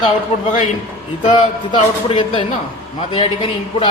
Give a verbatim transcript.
output बघा, इथं तिथं आउटपुट घेतलंय ना, मग आता या ठिकाणी इनपुट